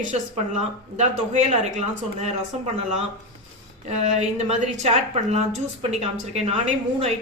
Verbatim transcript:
Dishes பண்ணலாம். இதான் தொகையில் அரைக்கலாம் சொன்னேன், ரசம் பண்ணலாம், இந்த மாதிரி சாட் பண்ணலாம், ஜூஸ் பண்ணி காமிச்சிருக்கேன். நானே மூணு ஐட்டம்